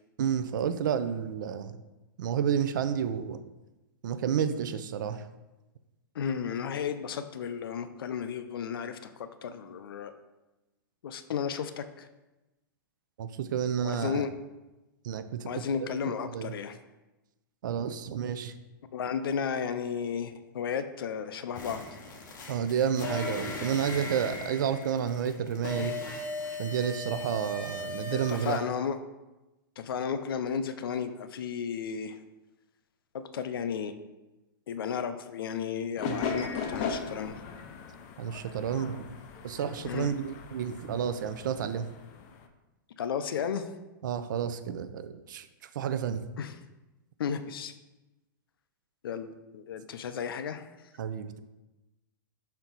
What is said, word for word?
امم فقلت لا، ال- الموهبة دي مش عندي و... وما كملتش الصراحة. أمم، أنا حقيقي اتبسطت بالمكالمة دي وإن أنا عرفتك أكتر. اتبسطت إن أنا شفتك. مبسوط كمان ان انا وعايزين انك بتتصل وعايزين بيا في نتكلم الفترة أكتر دي. يعني. خلاص ماشي. وعندنا يعني هوايات آه، شبه بعض. اه دي اهم حاجة، وكمان عايزك عايز اعرف كمان عن هواية الرماية دي، عشان دي يعني الصراحة نادرا ما اتفقنا بلاقي. م- اتفقنا ممكن لما ننزل كمان يبقى في أكتر يعني، يبقى نعرف يعني أو أعلمك أكتر عن الشطرنج. عن الشطرنج. الصراحة أمم، الشطرنج دي خلاص يعني مش ناوي اتعلمها. خلاص يعني. اه خلاص كده، ش- شوفوا حاجة ثانية. ماشي. يلا، أنت مش عايز أي حاجة؟ حبيبي.